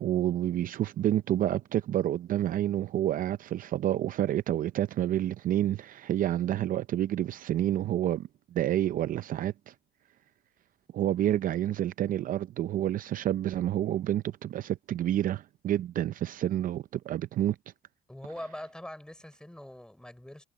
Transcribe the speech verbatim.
وبيشوف بنته بقى بتكبر قدام عينه وهو قاعد في الفضاء، وفرق توقيتات ما بين الاتنين. هي عندها الوقت بيجري بالسنين وهو دقايق ولا ساعات، وهو بيرجع ينزل تاني الأرض وهو لسه شاب زي ما هو، وبنته بتبقى ست كبيرة جدا في السن وتبقى بتموت. وهو بقى طبعا لسه سنه ما كبرش